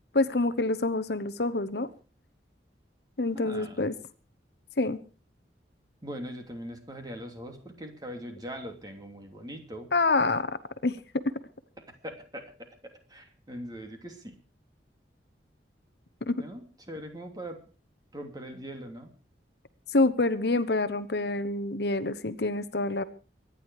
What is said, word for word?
pues como que los ojos son los ojos, ¿no? Entonces, Ah, pues, sí. bueno, yo también escogería los ojos porque el cabello ya lo tengo muy bonito. Ay, Entonces, yo que sí, ¿no? Chévere como para romper el hielo, ¿no? súper bien para romper el hielo, sí, tienes toda la...